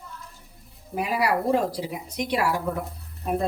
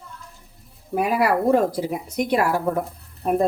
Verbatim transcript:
மிளகாய் ஊற வச்சுருக்கேன், சீக்கிரம் அரைப்படும். அந்த